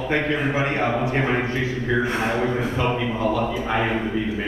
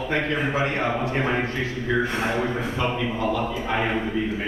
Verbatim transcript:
Thank you, everybody. Uh, once again, my name is Jason Pierce, and I always like to tell people how lucky I am to be the man.